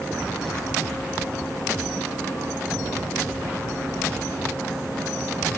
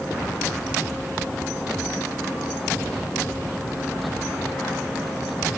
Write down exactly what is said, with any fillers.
(no speech)